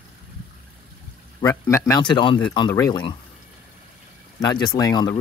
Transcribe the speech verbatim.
mounted on the on the railing, not just laying on the roof.